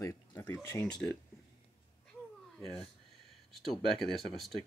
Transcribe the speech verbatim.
They, I think they changed it. Yeah. Still back of this, I have a stick.